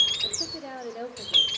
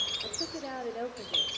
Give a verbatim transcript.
I took it out and opened it.